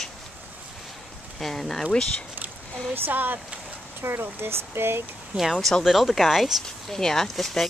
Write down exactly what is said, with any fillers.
And I wish... And we saw a turtle this big. Yeah, we saw little, the guys. Yeah, this big.